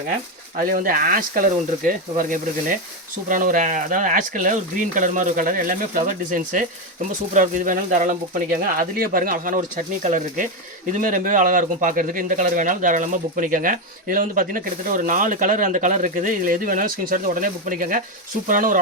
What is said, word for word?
அதுலேயே வந்து ash colour ஒன்று இருக்குது பாருங்கள் எப்படி இருக்குன்னு சூப்பரான ஒரு அதாவது ஆஷ் கலர் ஒரு க்ரீன் கலர் மாதிரி ஒரு கலர் எல்லாமே ஃப்ளவர் டிசைன்ஸு ரொம்ப சூப்பராக இருக்குது இது வேணாலும் தாராளமாக புக் பண்ணிக்கோங்க அதுலேயே பாருங்கள் அழகான ஒரு சட்னி கலர் இருக்குது இதுவுமே ரொம்பவே அழகாக இருக்கும் பார்க்குறதுக்கு இந்த கலர் வேணாலும் தாராளமாக புக் பண்ணிக்கோங்க இதில் வந்து பார்த்திங்கன்னா கிட்டத்தட்ட ஒரு நாலு கலர் அந்த கலர் இருக்குது இதில் எது வேணாலும் ஸ்க்ரீன்ஷாட் உடனே புக் பண்ணிக்கோங்க சூப்பரான ஒரு